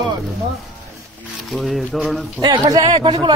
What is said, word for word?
তো এই ধরনের